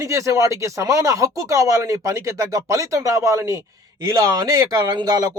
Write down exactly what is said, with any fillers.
పనిచేసేవాడికి సమాన హక్కు కావాలని, పనికి తగ్గ ఫలితం రావాలని ఇలా అనేక రంగాలకు